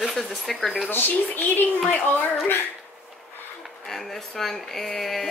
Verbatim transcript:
This is the snickerdoodle. She's eating my arm. And this one is